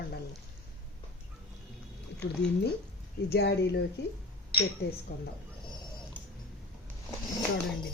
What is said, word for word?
ఉండాలి. ఇప్పుడు దీన్ని ఈ జాడీలోకి పెట్టేసుకుందాం. చూడండి.